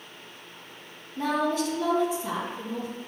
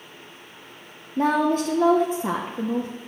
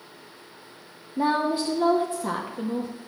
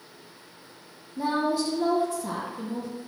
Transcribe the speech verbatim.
Nou, Mister Low had staat genoeg